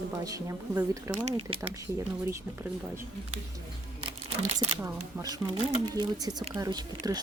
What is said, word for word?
Передбачення. Ви відкриваєте, там ще є новорічне передбачення. Не цікаво. Маршмеллоу є, оці цукерочки, три